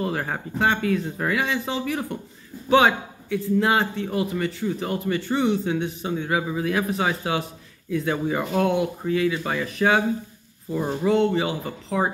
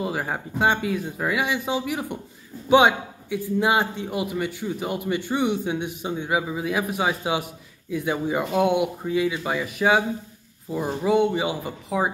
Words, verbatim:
They're happy clappies. It's very nice. It's all beautiful. But it's not the ultimate truth. The ultimate truth, and this is something the Rebbe really emphasized to us, is that we are all created by Hashem for a role. We all have a part